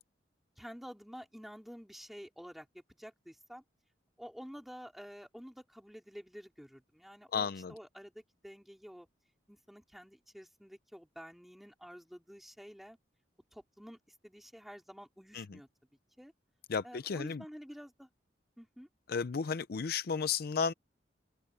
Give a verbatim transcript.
Kendi adıma inandığım bir şey olarak yapacaktıysam o onunla da, eee, onu da kabul edilebilir görürdüm. Yani, o, işte, Anladım. o aradaki dengeyi, o insanın kendi içerisindeki o benliğinin arzuladığı şeyle o toplumun istediği şey her zaman Hı hı. uyuşmuyor tabii ki. Ya, Eee, peki, o hani yüzden, hani, biraz da Hı hı. Eee, bu, hani, uyuşmamasından